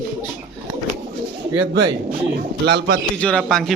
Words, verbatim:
রিয়াদ ভাই লালপাত্তি জোড়া পাখি